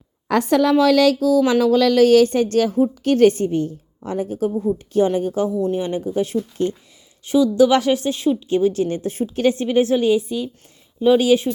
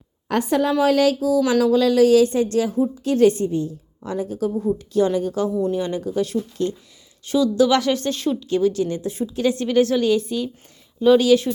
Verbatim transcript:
আসসালামু আলাইকুম আনগলে লই আইছে যে হুটকির রেসিপি। অনেকে কইব হুটকি, অনেকে কয় হুনি, অনেকে কয় শুটকি। শুদ্ধ ভাষা হচ্ছে শুটকি, বুঝছি না। তো শুটকি রেসিপি লই চলে আইছি। লড়িয়ে শুট